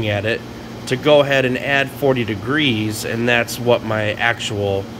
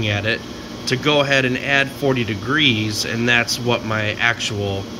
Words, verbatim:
at it to go ahead and add forty degrees, and that's what my actual